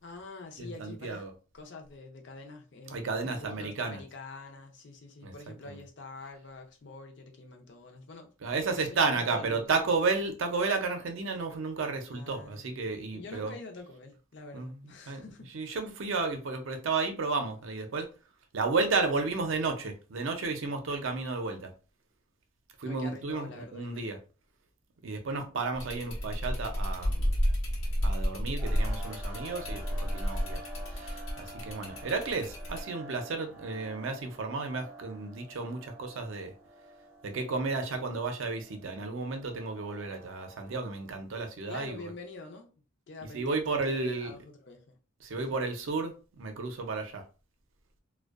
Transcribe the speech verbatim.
Ah, sí, en aquí varias Santiago. cosas de, de cadenas Hay eh, cadenas americanas. norteamericanas. Sí, sí, sí. Por ejemplo, hay Exactamente. Starbucks, Burger King, McDonald's. Bueno, A esas casi están acá, todo. pero Taco Bell, Taco Bell acá en Argentina no, nunca resultó. Ah, Así que, y, yo nunca he pero ido a Taco Bell, la verdad. mm, yo yo fui a, por- estaba ahí, probamos. Y después, la vuelta volvimos de noche. De noche hicimos todo el camino de vuelta. Ay, qué Fuimos, rico, tuvimos la verdad. un día. Y después nos paramos ahí en Uspallata a, a dormir, que teníamos unos amigos, y después continuamos viaje. Así que bueno, Heracles, ha sido un placer, eh, me has informado y me has mm, dicho muchas cosas de, de qué comer allá cuando vaya de visita. En algún momento tengo que volver a, a Santiago, que me encantó la ciudad. Y, Claro, bueno, bienvenido, ¿no? Queda y si voy por pendiente el, a otro viaje. si voy por el sur, me cruzo para allá.